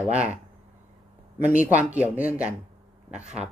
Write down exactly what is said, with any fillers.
แต่ว่ามันมีความเกี่ยวเนื่องกันนะครับ